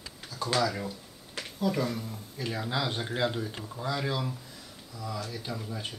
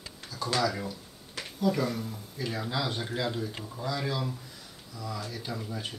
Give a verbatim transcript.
аквариум. Вот он, или она заглядывает в аквариум, и там, значит,